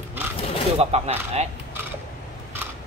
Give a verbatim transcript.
Chưa gặp cọc này đấy.